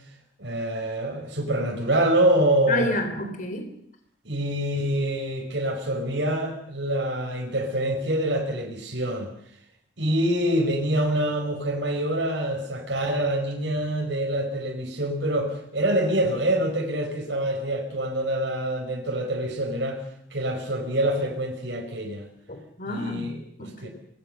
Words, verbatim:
eh, supernatural, ¿no? Ah, O- ya, ok. y que la absorbía la interferencia de la televisión. Y venía una mujer mayor a sacar a la niña de la televisión, pero era de miedo, ¿eh? No te creas que estaba allí actuando nada dentro de la televisión, era que la absorbía la frecuencia aquella. Ah, Y, ok. hostia,